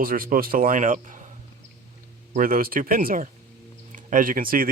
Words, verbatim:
are supposed to line up where those two pins are. As you can see,